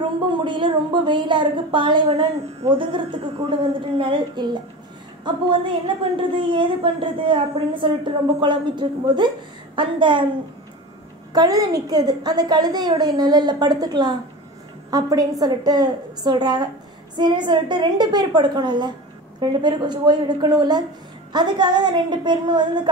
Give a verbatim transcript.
ரொம்ப முடியல, ரொம்ப வெயிலாக இருக்குது, பாலைவனம் ஒதுங்கிறதுக்கு கூட வந்துட்டு நிழல் இல்லை. அப்போ வந்து என்ன பண்ணுறது ஏது பண்ணுறது அப்படின்னு சொல்லிட்டு ரொம்ப குழம்பிட்டு இருக்கும்போது அந்த கழுதை நிற்குது. அந்த கழுதையோடைய நிழலில் படுத்துக்கலாம் அப்படின்னு சொல்லிட்டு சொல்கிறாங்க. சரின்னு சொல்லிட்டு ரெண்டு பேர் படுக்கணும்ல, ரெண்டு பேரும் கொஞ்சம் ஓய்வு எடுக்கணும்ல, அதுக்காக தான் ரெண்டு பேருமே வந்து